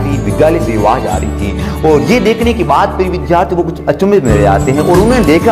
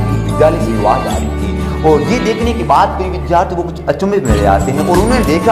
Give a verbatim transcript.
विद्यालय से आवाज आ रही थी और ये देखने के बाद कई विद्यार्थी को कुछ अचंभित नजर आते हैं और उन्होंने देखा